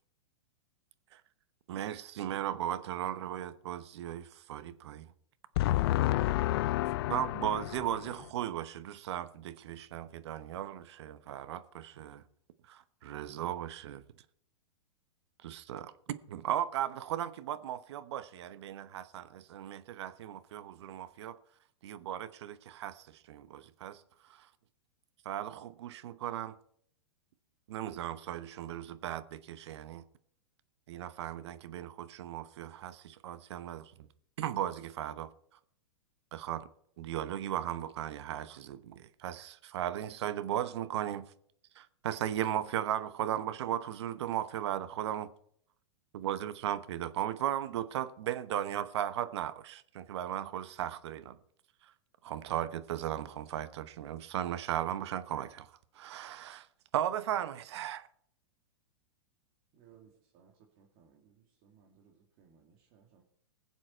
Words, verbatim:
مرسی مرا بابت ران روایت بازی های فاری پایین. من بازی بازی خوبی باشه، دوست دارم تو دکی بشنم که دانیال باشه، فراد باشه، رضا باشه. دوست دارم آقا قبل خودم که باید مافیا باشه، یعنی بین حسن حسن مهدی قطعی مافیا، حضور مافیا دیگه وارد شده که هستش تو این بازی. پس فردا خوب گوش میکنم، نمیذارم سایدشون به روز بعد بکشه. یعنی اینا فهمیدن که بین خودشون مافیا هست، هیچ آدسی هم ندارن بازی که فردا بخوان دیالوگی با هم بکنن یا هر چیز دیگه. پس فردا این ساید رو باز میکنیم. پس اگه یه مافیا قبل خودم باشه، باید حضور دو مافیا بعد خودم تو بازی بتونم پیدا کنم. امیدوارم دوتا بین دانیال فرهاد نباشه، چون که برای من خود سخت داره اینا بخوام تارگت بزنم، بخوام فایتاشون میام. دوستان اینا شهروند باشن کمک کنم. آقا بفرمایید. ساعتتون کامل دوستان، من در رضا پیمانی شهرم.